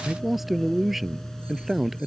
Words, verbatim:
I've lost an illusion and found a